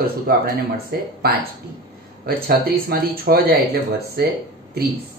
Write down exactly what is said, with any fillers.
કરશું તો આપણને મળશે પાંચ ડી। હવે છત્રીસ માંથી છ જાય એટલે વધશે ત્રીસ।